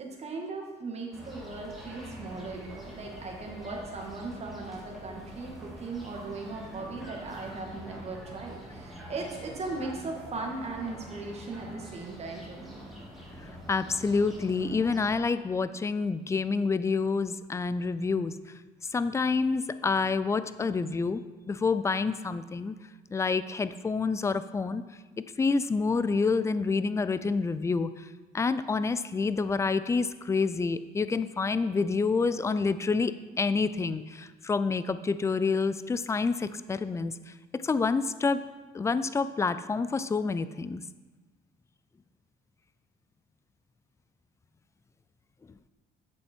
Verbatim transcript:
It's kind of makes the world feel smaller, you know. Like I can watch someone from another country cooking or doing a hobby that I have never tried. It's it's a mix of fun and inspiration at the same time for me. Absolutely. Even I like watching gaming videos and reviews. Sometimes I watch a review before buying something like headphones or a phone. It feels more real than reading a written review. And honestly, the variety is crazy. You can find videos on literally anything from makeup tutorials to science experiments. It's a one-stop one-stop platform for so many things.